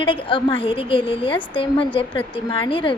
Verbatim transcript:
इकडे माहेरी गेलेली असते म्हणजे प्रतिमा आणि रवी